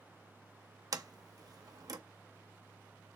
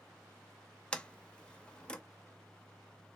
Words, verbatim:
(no speech)